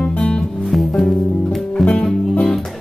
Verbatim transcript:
(no speech)